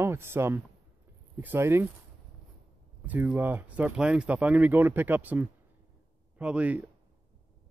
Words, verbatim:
Oh, it's um, exciting to uh, start planning stuff. I'm going to be going to pick up some, probably